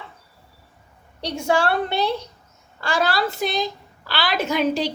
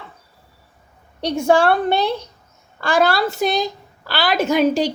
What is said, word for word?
exam में आराम से आठ घंटे